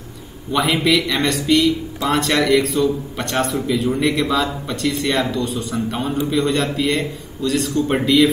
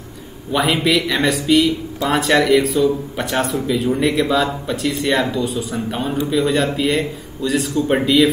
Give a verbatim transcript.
वहीं पे एमएसपी पांच हजार एक सौ पचास रुपये जोड़ने के बाद पच्चीस हजार दो सौ संतावन रुपये हो जाती है। उसके ऊपर डीए